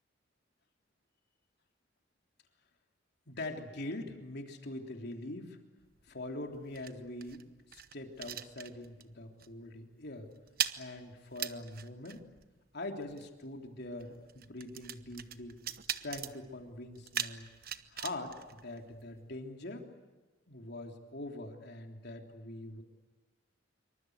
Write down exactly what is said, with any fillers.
That guilt mixed with relief followed me as we stepped outside into the cold air. And for a moment, I just stood there, breathing deeply, trying to convince my heart that the danger was over and that we